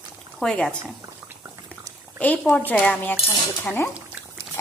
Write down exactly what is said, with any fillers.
হয়ে গেছে। এই পর্যায়ে আমি এখন এখানে